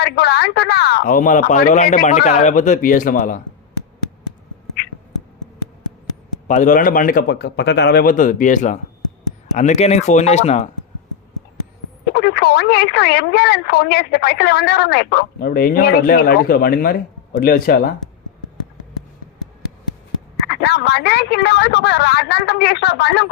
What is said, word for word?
కూడా అంటున్నా. అవు మళ్ళీ పది రోజులు అంటే బండి ఖరాబ్ అయిపోతుంది పిఎస్లో. మళ్ళీ పది రోజులు అంటే బండి పక్క పక్క ఖరాబ్ అయిపోతుంది పిఎస్లో. అందుకే నేను ఫోన్ చేసిన. ఇప్పుడు ఫోన్ చేసిన ఏం చేయాలని? ఫోన్ చేస్తే పైసలు ఎవరి దగ్గర ఉన్నాయి? ఇప్పుడు ఇప్పుడు ఏం చేయాలి? వడ్లే అడిగి బండిని మరి వడ్లే వచ్చేయాలా? నా బండి కింద వరకు ఒక రాజనాంతం చేసిన బండి